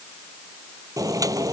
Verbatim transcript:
(no speech)